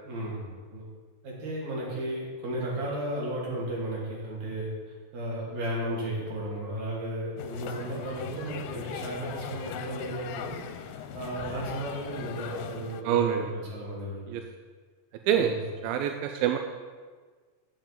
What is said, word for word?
హ్మ్. అయితే మనకి కొన్ని రకాల అలవాట్లుంటాయి మనకి. అంటే ఆహ్, వ్యాయామం చేయకపోవడము, అలాగే కొన్ని సందర్భాలలో అంటే శారీరక శ్రమ లేకుండా ఉన్నప్పుడు ఆహ్, అలాంటి సందర్భాల్లో నిద్ర పట్టదు అవునండి. చాలామందికి. యెస్. అయితే శారీరక శ్రమ